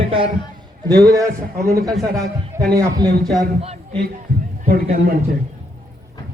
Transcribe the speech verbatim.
देवदास आमोणकर सराक त्यांनी आपले विचार एक थोडक्यात म्हणचे।